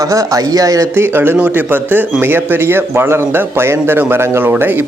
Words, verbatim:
ஐயாயிரத்தி எழுநூற்றி பத்து மிகப்பெரிய வளர்ந்த பயன்தரும் மரங்களோட